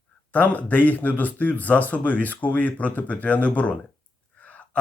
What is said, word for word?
там, де їх не достають засоби військової протиповітряної оборони.